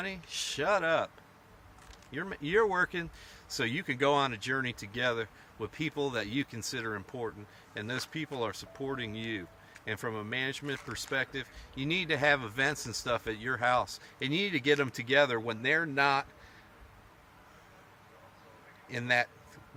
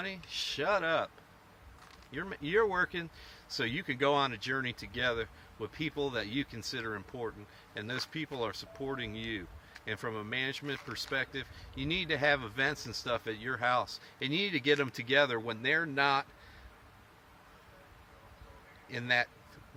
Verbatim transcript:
Shut up. You're, you're working so you can go on a journey together with people that you consider important, and those people are supporting you. And from a management perspective, you need to have events and stuff at your house, and you need to get them together when they're not in that